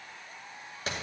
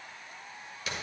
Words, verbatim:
(no speech)